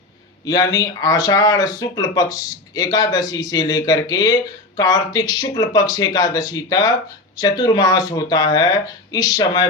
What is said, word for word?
यानी आषाढ़ शुक्ल पक्ष एकादशी से लेकर के कार्तिक शुक्ल पक्ष एकादशी तक चतुर्मास होता है। इस समय